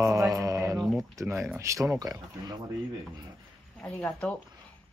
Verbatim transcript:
ああ、持ってないな。人のかよ。ありがとう。